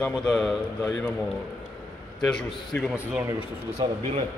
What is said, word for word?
Znamo da, da imamo težu sigurno sezonu nego što su do sada bile.